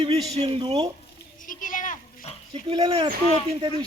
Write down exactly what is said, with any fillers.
सिंधू शिकविले ना तू होती त्या दिवशी